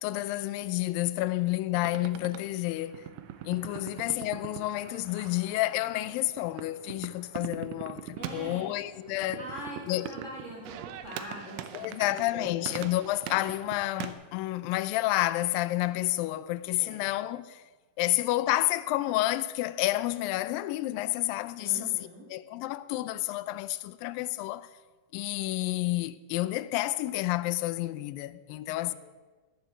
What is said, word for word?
todas as medidas para me blindar e me proteger. Inclusive, assim, em alguns momentos do dia eu nem respondo, eu finjo que eu tô fazendo alguma outra É. coisa. "Ai, tô trabalhando, tô ocupada", sabe. Exatamente, eu dou umas ali uma um uma gelada, sabe, na pessoa, porque Sim. senão, eh, se voltasse como antes porque éramos melhores amigos, né, você sabe disso, assim, Uhum. eu contava tudo, absolutamente tudo pra pessoa, e eu detesto enterrar pessoas em vida. Então, assim É.